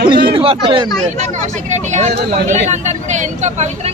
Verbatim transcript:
ఎంతో పవిత్రంగా